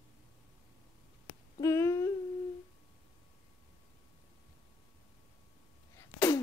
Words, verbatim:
Mm.